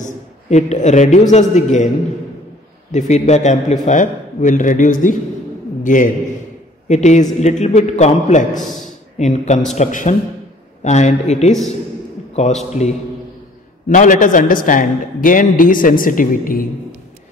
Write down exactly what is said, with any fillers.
it reduces the gain. The feedback amplifier will reduce the gain. It is little bit complex in construction and it is costly. Now let us understand gain desensitivity.